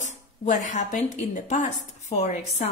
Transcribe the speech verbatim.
what happened in the past. For example,